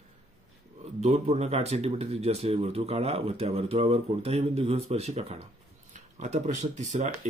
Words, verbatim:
दोन पूर्णांक आठ सेंटीमीटर त्रिज्या असलेले वर्तुळ काढा व त्या वर्तुळावर कोणताही बिंदू घेऊन स्पर्शिका काढा. आता प्रश्न तिसरा